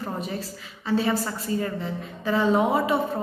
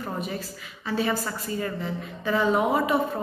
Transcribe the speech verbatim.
projects and they have succeeded well. There are a lot of projects